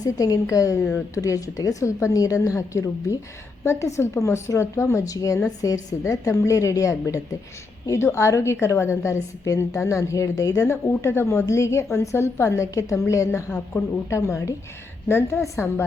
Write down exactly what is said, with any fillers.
ಹಸಿ ತೆಂಗಿನಕಾಯಿ ತುರಿಯ ಜೊತೆಗೆ ಸ್ವಲ್ಪ ನೀರನ್ನು ಹಾಕಿ ರುಬ್ಬಿ ಮತ್ತು ಸ್ವಲ್ಪ ಮೊಸರು ಅಥವಾ ಮಜ್ಜಿಗೆಯನ್ನು ಸೇರಿಸಿದರೆ ತಂಬಳಿ ರೆಡಿ ಆಗಿಬಿಡುತ್ತೆ. ಇದು ಆರೋಗ್ಯಕರವಾದಂಥ ರೆಸಿಪಿ ಅಂತ ನಾನು ಹೇಳಿದೆ. ಇದನ್ನು ಊಟದ ಮೊದಲಿಗೆ ಒಂದು ಸ್ವಲ್ಪ ಅನ್ನಕ್ಕೆ ತಂಬಳಿಯನ್ನು ಹಾಕ್ಕೊಂಡು ಊಟ ಮಾಡಿ ನಂತರ ಸಾಂಬಾರು